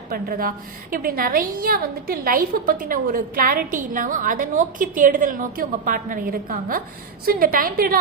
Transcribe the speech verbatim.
பண்ணுறதா, இப்படி நிறையா வந்துட்டு லைஃப்பை பற்றின ஒரு கிளாரிட்டி இல்லாமல் அதை நோக்கி தேடுதல் நோக்கி உங்கள் பார்ட்னர் இருக்காங்க. ஸோ இந்த டைம் பீரியட்